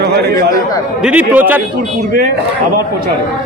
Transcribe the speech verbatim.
দিদি প্রচার পূর্বে আবার প্রচার